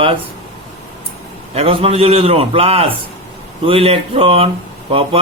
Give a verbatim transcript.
plus একস্থানীয় জলীয় দ্রবণ plus two electron copper